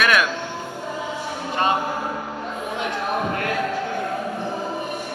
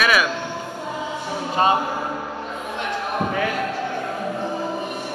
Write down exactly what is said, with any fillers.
Get him. Chào.